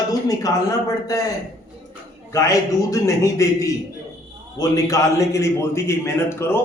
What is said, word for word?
दूध निकालना पड़ता है। गाय दूध नहीं देती, वो निकालने के लिए बोलती कि मेहनत करो,